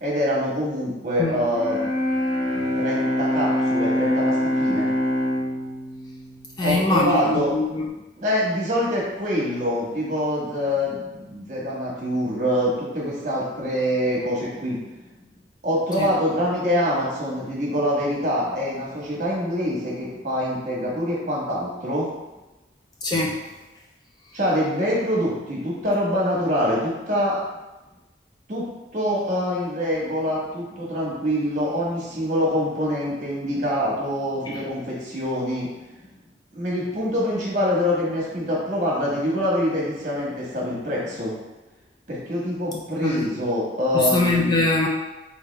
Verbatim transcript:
ed erano comunque uh, trenta capsule, trenta pastachine. Eh, ho provato, eh, di solito è quello, tipo Z-Nature, tutte queste altre cose qui. Ho trovato tramite Amazon, ti dico la verità, è una società inglese che fa integratori e quant'altro. Sì. C'ha dei bei prodotti, tutta roba naturale, tutta, tutto uh, in regola, tutto tranquillo, ogni singolo componente indicato sulle confezioni. Il punto principale però che mi ha spinto a provarla, ti dico la verità, inizialmente è stato il prezzo, perché io tipo ho preso... Uh,